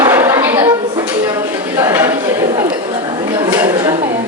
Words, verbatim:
Siapa ya?